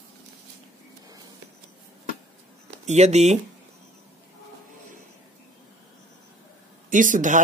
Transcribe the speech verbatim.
यदि इस धारा